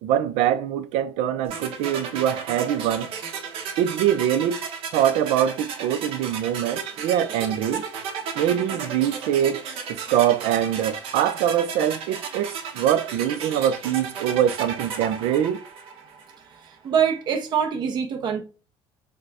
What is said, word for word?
one bad mood can turn a good day into a heavy one. If we really thought about the quote in the moment we are angry, maybe we should stop and uh, ask ourselves if it's worth losing our peace over something temporary. But it's not easy to con-